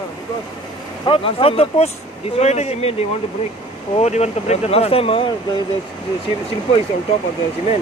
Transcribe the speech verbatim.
How, how the post? This one is cement, they want to break. Oh, they want to break the last one. Last time, uh, the, the, the Silpo is on top of the cement.